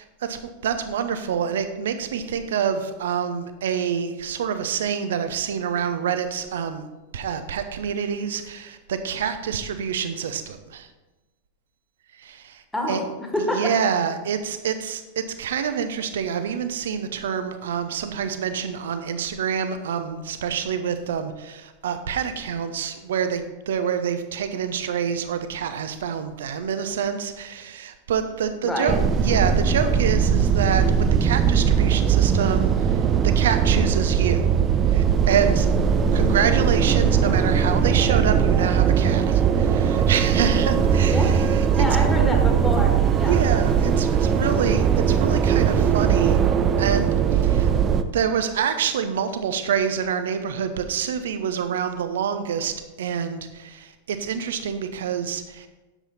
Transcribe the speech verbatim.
That's that's wonderful, and it makes me think of um, a sort of a saying that I've seen around Reddit's um, pet, pet communities, the cat distribution system. Oh. And, yeah, it's it's it's kind of interesting. I've even seen the term um, sometimes mentioned on Instagram, um, especially with um, uh, pet accounts where they, they where they've taken in strays or the cat has found them in a sense. But the, the right. joke, yeah, the joke is is that with the cat distribution system, the cat chooses you. And congratulations, no matter how they showed up, you now have a cat. yeah, yeah I've heard that before. Yeah, yeah it's, it's really it's really kind of funny. And there was actually multiple strays in our neighborhood, but Suvi was around the longest. And it's interesting because